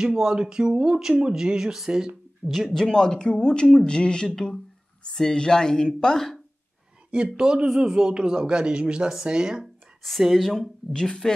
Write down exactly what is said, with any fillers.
de modo que o último dígito seja, de, de modo que o último dígito seja ímpar e todos os outros algarismos da senha sejam diferentes.